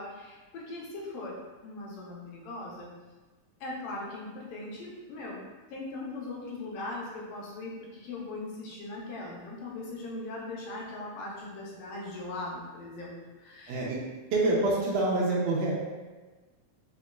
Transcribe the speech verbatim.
Porque se for uma zona perigosa, é claro que é importante, meu, tem tantos outros lugares que eu posso ir, por que eu vou insistir naquela? Então talvez seja melhor deixar aquela parte da cidade de lado, por exemplo. É, quer ver, eu posso te dar um exemplo real.